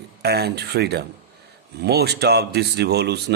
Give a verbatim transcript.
and freedom. Most of this revolutionary